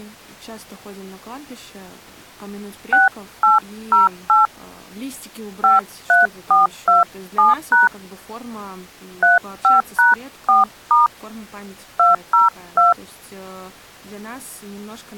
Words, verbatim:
часто ходим на кладбище помянуть предков и э, листики убрать, что-то там еще. То есть для нас это как бы форма пообщаться с предком, форма памяти какая-то такая. То есть э, для нас немножко